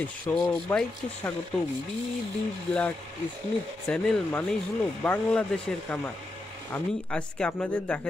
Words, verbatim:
সবাইকে স্বাগতম BD black Smith channel মানেই হলো বাংলাদেশের কামার। আমি আজকে আপনাদের দেখা